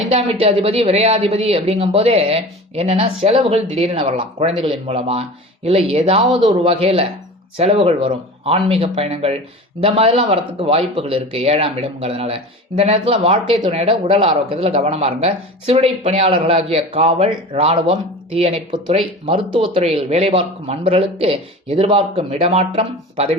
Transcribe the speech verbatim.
ஐந்தாம் வீட்டு அதிபதி விரையாதிபதி அப்படிங்கும் போதே என்னன்னா செலவுகள் திடீரென வரலாம். குழந்தைகளின் மூலமா இல்லை ஏதாவது ஒரு வகையில செலவுகள் வரும். ஆன்மீக பயணங்கள் இந்த மாதிரிலாம் வரத்துக்கு வாய்ப்புகள் இருக்கு ஏழாம் இடம்ங்கிறதுனால. இந்த நேரத்தில் வாழ்க்கை துணையோட உடல் ஆரோக்கியத்தில் கவனமா இருங்க. சிறுடை பணியாளர்களாகிய காவல், இராணுவம், தீயணைப்புத்துறை, மருத்துவத்துறையில் வேலை பார்க்கும் அன்பர்களுக்கு எதிர்பார்க்கும் இடமாற்றம், பதவி